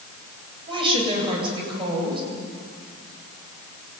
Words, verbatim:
Why should their hearts be cold?